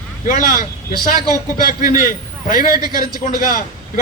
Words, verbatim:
ఇవాళ విశాఖ ఉక్కు ఫ్యాక్టరీని ప్రైవేటీకరించకుండా